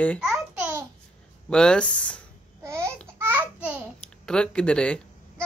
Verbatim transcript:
बस बस आते। ट्रक किधर है?